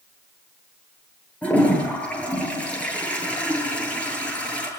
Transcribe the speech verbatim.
(no speech)